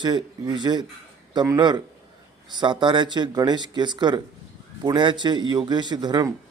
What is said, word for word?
चे विजय तमनर, साताऱ्याचे गणेश केसकर, पुण्याचे योगेश धरम